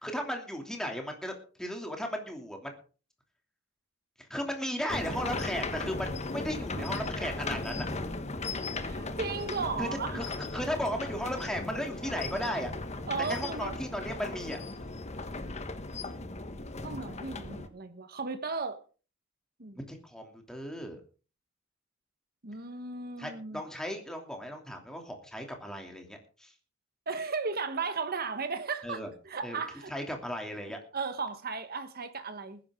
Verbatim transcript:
คือถ้ามันอยู่ที่ไหนมันก็คือรู้สึกว่าถ้ามันอยู่อ่ะมันคือมันมีได้ในห้องรับแขกแต่คือมันไม่ได้อยู่ในห้องรับแขกขนาดนั้นอ่ะจริงเหรอคือคือคือถ้าบอกว่ามันอยู่ห้องรับแขกมันก็อยู่ที่ไหนก็ได้อ่ะแต่แค่ห้องนอนที่ตอนนี้มันมีอ่ะห้องนอนที่อะไรวะคอมพิวเตอร์ไม่ใช่คอมพิวเตอร์ใช้ลองใช้ลองบอกให้ลองถามไหมว่าของใช้กับอะไรอะไรเงี้ยมีการใบ้คำถามให้ด้วยเออใช้กับอะไรอะไรเงี้ยเออของใช้อ่ะใช้กับอะไร